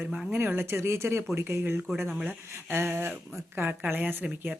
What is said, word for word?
വരുമ്പോൾ അങ്ങനെയുള്ള ചെറിയ ചെറിയ പൊടിക്കൈകളിൽ കൂടെ നമ്മൾ കളയാൻ ശ്രമിക്കുക.